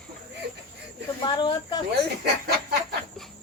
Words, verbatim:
तो बारह का